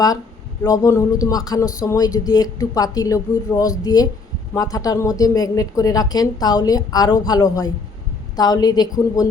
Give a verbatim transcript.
আর লবণ হলুদ মাখানোর সময় যদি একটু পাতি লেবুর রস দিয়ে মাথাটার মধ্যে ম্যাগনেট করে রাখেন তাহলে আরও ভালো হয়। তাহলে দেখুন বন্ধু